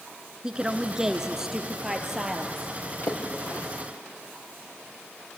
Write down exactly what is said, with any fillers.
He could only gaze in stupefied silence.